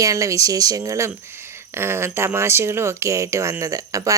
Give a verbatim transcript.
ചെയ്യാനുള്ള വിശേഷങ്ങളും തമാശകളും ഒക്കെ ആയിട്ട് വന്നത്. അപ്പോൾ